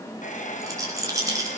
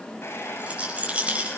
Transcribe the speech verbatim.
(no speech)